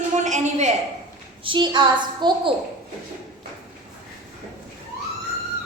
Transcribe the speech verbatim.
honeymoon anywhere? She asked Coco.